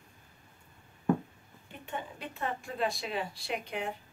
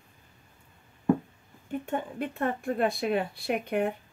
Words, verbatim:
Bir, ta bir tatlı kaşığı şeker.